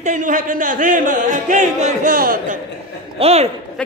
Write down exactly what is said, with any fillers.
Tem no recandazinho, mano. Quem vai volta? Olha.